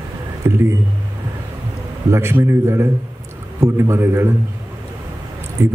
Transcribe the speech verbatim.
ಇಲ್ಲಿ ಲಕ್ಷ್ಮೀನೂ ಇದ್ದಾಳೆ, ಪೂರ್ಣಿಮಾನೂ ಇದ್ದಾಳೆ.